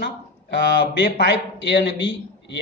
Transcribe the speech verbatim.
બે પાઇપ એ અને બી